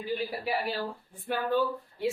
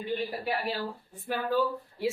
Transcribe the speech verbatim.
video लेकर के आ गया हूँ, जिसमें हम लोग ये